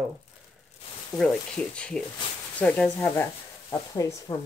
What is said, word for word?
really cute too. So it does have a, a place for